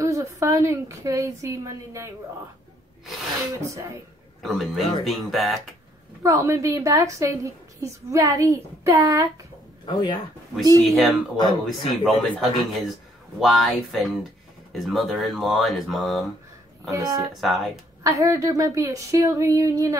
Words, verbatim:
It was a fun and crazy Monday Night Raw, I would say. Roman Reigns oh. being back. Roman being back, saying he, he's ready, back. Oh, yeah. We Being. see him, well, I'm we see Roman hugging back. his wife and his mother-in-law and his mom on yeah. the side. I heard there might be a Shield reunion.